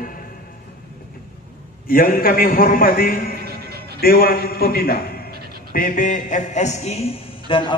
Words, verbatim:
Yang kami hormati Dewan Pembina P B F S I dan